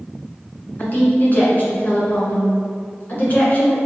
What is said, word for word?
a deep dejection fell upon them, a dejection